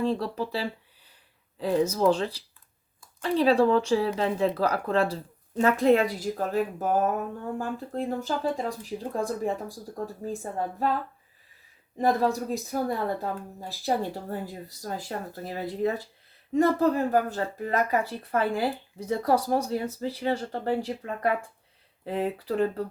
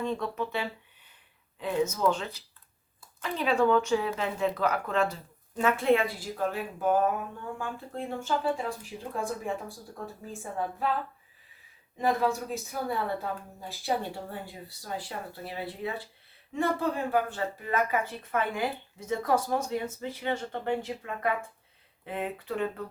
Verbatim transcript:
go potem y, złożyć. A nie wiadomo, czy będę go akurat naklejać gdziekolwiek, bo no, mam tylko jedną szafę, teraz mi się druga zrobiła, tam są tylko miejsca na dwa. Na dwa z drugiej strony, ale tam na ścianie to będzie, w stronę ściany to nie będzie widać. No powiem Wam, że plakacik fajny, widzę kosmos, więc myślę, że to będzie plakat, yy, który był